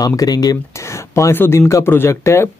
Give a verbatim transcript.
काम करेंगे। पाँच सौ दिन का प्रोजेक्ट है,